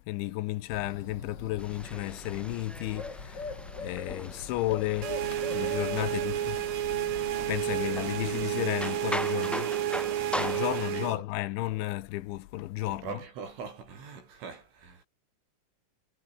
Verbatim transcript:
quindi comincia, le temperature cominciano a essere miti, eh, il sole, le giornate tutte. Pensa che dalle dieci di sera è ancora giorno, giorno, giorno, eh, non crepuscolo, giorno.